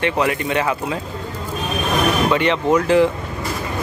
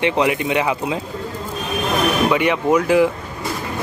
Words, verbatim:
quality मेरे हाथों में बढ़िया बोल्ड